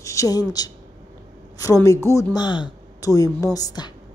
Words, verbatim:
change from a good man to a monster.